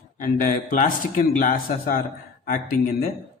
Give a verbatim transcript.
and uh, plastic and glasses are acting in the